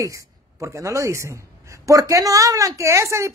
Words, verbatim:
¿Por qué no lo dicen? ¿Por qué no hablan que ese